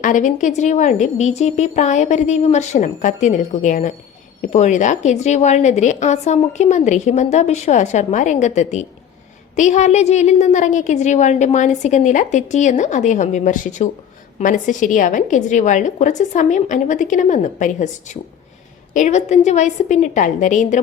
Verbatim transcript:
അരവിന്ദ് കെജ്രിവാളിന്റെ B J P പ്രായപരിധി വിമർശനം കത്തി നിൽക്കുകയാണ്. ഇപ്പോഴിതാ കെജ്രിവാളിനെതിരെ ആസാം മുഖ്യമന്ത്രി ഹിമന്ത ബിശ്വ ശർമ്മ രംഗത്തെത്തി. തീഹാറിലെ ജയിലിൽ നിന്നിറങ്ങിയ കെജ്രിവാളിന്റെ മാനസിക നില തെറ്റിയെന്ന് അദ്ദേഹം വിമർശിച്ചു. മനസ്സ് ശരിയാവാൻ കെജ്രിവാളിന് കുറച്ച് സമയം അനുവദിക്കണമെന്ന് പരിഹസിച്ചു. എഴുപത്തിയഞ്ച് വയസ്സ് പിന്നിട്ടാൽ നരേന്ദ്ര